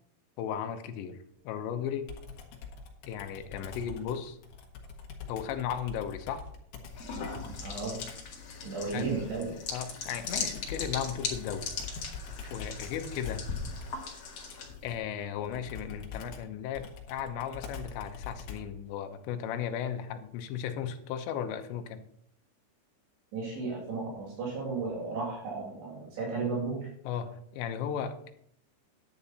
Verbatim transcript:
هو عمل كتير الراجل. يعني لما تيجي تبص، هو خد معاهم دوري صح؟ اه دوريين خد ودوري. اه يعني ماشي كسب معاهم بطولة الدوري. وغير كده آه هو ماشي من من تمام من لعب قعد معاهم مثلا بتاع تسع سنين، هو ألفين وتمانية باين لحد مش مش ألفين وستاشر ولا ألفين وكام؟ مشي ألفين وخمستاشر وراح آه، ساعتها ليفربول. اه يعني هو